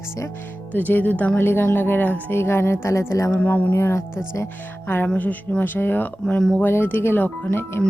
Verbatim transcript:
রাখছে। তো যেহেতু দামালি গান লাগাই রাখছে, এই গানের তালে তালে আমার মামুনিও নাচতেছে, আর আমার শ্বশুরমশাইও মানে মোবাইলের দিকে লক্ষ্য নেই, এমনি